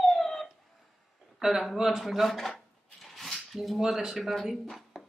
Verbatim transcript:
Dobra, wyłączmy go. Niech młoda się bawi.